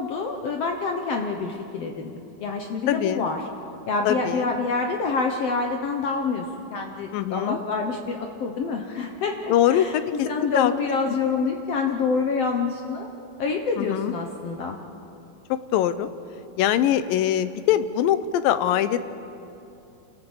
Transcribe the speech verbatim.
oldu? Iıı, ben kendi kendime bir fikir edindim. Yani, şimdi bir de bu Tabii, var. Ya, bir yer bir tabii. yer bir yerde de her şeyi aileden de almıyorsun. Hı Kendi hı. Allah vermiş bir akıl, değil mi? Doğru, tabii, Sen de kesinlikle onu biraz haklısın. yorumlayıp kendi doğru ve yanlışını ayırt Hı ediyorsun hı. aslında. Çok doğru. Yani, eee, bir de bu noktada aile